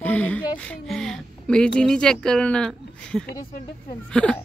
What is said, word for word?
मेरी चीनी चेक करो ना, फिर इसमें डिफरेंस क्या है?